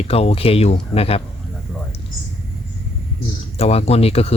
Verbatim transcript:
ก็โอเคอยู่นะครับแต่ว่างวดนี้ก็คือ